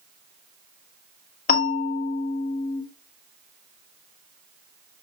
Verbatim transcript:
(no speech)